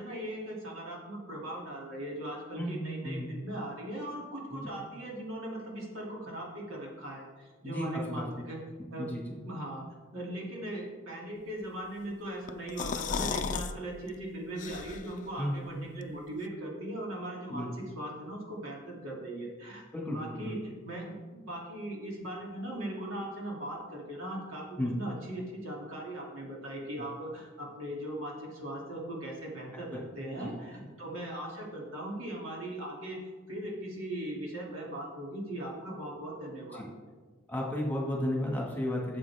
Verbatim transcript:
ना ये एक सकारात्मक प्रभाव डाल रही है, जो आजकल हुँ, की नई-नई हुँ। फ़िल्में आ रही हैं और कुछ-कुछ जी। आती है जिन्होंने मतलब स्तर को ख़राब भी कर रखा है, जो जी, हमारे काफ़ी बार मानसिक अ, जी, जी। हाँ, लेकिन पहले के ज़माने में तो ऐसा नहीं होता था, लेकिन आजकल अच्छी-अच्छी फ़िल्में भी आ रही हैं जो हमको हुँ, आगे बढ़ने के लिए मोटिवेट करती है और हमारा जो मानसिक बिल्कुल। स्वास्थ्य है ना उसको बेहतर कर रही है। बिल्कुल, बिल्कुल, बाकी बिल्कुल। मैं बाकी इस बारे में ना मेरे को ना आपसे ना बात करके ना आज काफ़ी हुँ। कुछ ना अच्छी-अच्छी जानकारी आपने बताई कि आप अपने जो मानसिक स्वास्थ्य है उसको कैसे बेहतर रखते हैं। जी, तो मैं आशा करता हूँ कि हमारी आगे फिर किसी विषय में बात होगी। जी, आपका बहुत-बहुत जी। धन्यवाद। आपका भी बहुत-बहुत धन्यवाद। आपसे ये बात करके